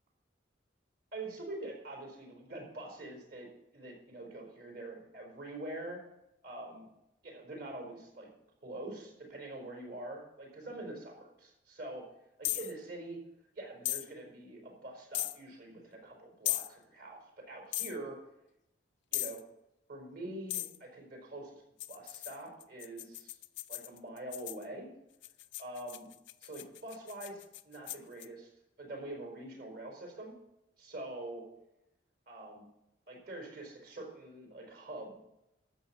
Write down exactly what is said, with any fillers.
I mean, so we've got, obviously, we've got buses that, that, you know, go here, there, and everywhere. Um, you know, they're not always, like, close, depending on where you are. Like, because I'm in the suburbs. So, like, in the city, yeah, I mean, there's going to be a bus stop usually within a couple of blocks of your house. But out here, you know, for me, I think the closest bus stop is, like, a mile away. Um, so, like, bus-wise, not the greatest. But then we have a regional rail system. So, um, like, there's just like certain, like, hub